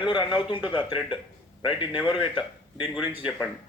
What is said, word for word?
Run అవుతుంటుంది ఆ thread right, it never wait. దీని గురించి చెప్పండి.